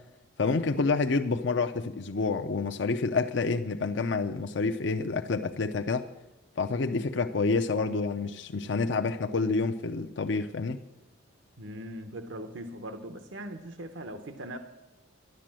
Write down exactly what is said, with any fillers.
فممكن كل واحد يطبخ مرة واحدة في الأسبوع، ومصاريف الأكلة إيه، نبقى نجمع المصاريف إيه الأكلة بأكلتها كده. فأعتقد دي فكرة كويسة برضو، يعني مش مش هنتعب إحنا كل يوم في الطبيخ، فاهمني؟ امم فكرة لطيفة برضو، بس يعني دي شايفها لو في تنافس